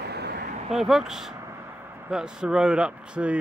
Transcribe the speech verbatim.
Right folks, that's the road up to